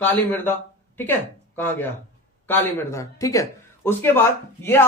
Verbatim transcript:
काली मृदा, ठीक है, कहां गया, काली मृदा, ठीक है। उसके बाद ये